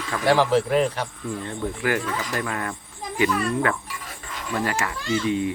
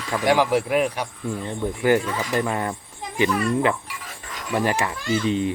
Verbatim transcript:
ครับได้มาเบิกเลิกครับนี่เบิกเลิกนะครับได้มาเห็นแบบบรรยากาศดี